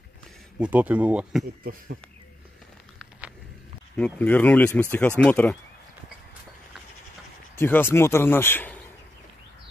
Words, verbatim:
Утопим его. Утопим. Вот вернулись мы с техосмотра. Техосмотр наш